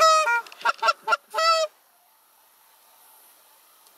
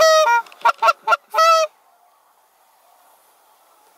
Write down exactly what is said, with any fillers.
(no speech)